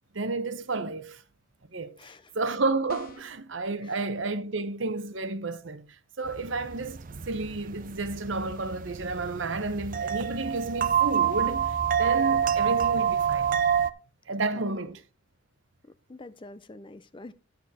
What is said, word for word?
then it is for life. Okay, so I, I I take things very personal. So if I'm just silly, it's just a normal conversation, I'm a man, and if anybody gives me food, then everything will be fine at that moment. That's also a nice one.